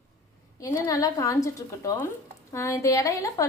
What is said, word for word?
எண்ணெய் நல்லா காஞ்சிட்டு இருக்கட்டும். இந்த இடையில